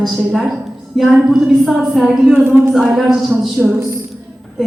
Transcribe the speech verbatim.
şeyler. Yani burada bir saat sergiliyoruz ama biz aylarca çalışıyoruz.